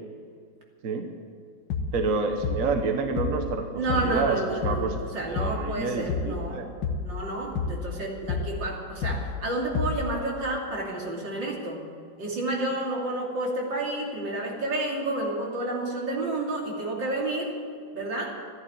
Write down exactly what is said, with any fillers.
Sí. Pero, señora, entienda que no es nuestra responsabilidad. No, no, no, es una cosa. O sea, no puede ser, no. No, no. Entonces, aquí, o sea, ¿a dónde puedo llamar yo acá para que me solucionen esto? Encima yo no conozco este país, primera vez que vengo, vengo con toda la emoción del mundo y tengo que venir, ¿verdad?